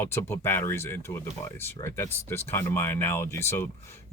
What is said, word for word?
to put batteries into a device, right? That's that's kind of my analogy. So